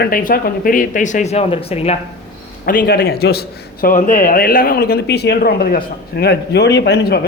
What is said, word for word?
டைப்ஸாக கொஞ்சம் பெரிய தை சைஸாக வந்துருக்கு சரிங்களா. அதையும் காட்டுங்க ஜோஸ். ஸோ வந்து அது எல்லாமே உங்களுக்கு வந்து பீஸ் ஏழு ரூபா ஐம்பது காசு தான் சரிங்களா. ஜோடியே பதினஞ்சு ரூபா.